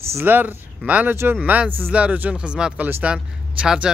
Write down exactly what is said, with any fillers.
Sizlar men uchun, men sizlar uchun xizmat qilishdan charchamayman.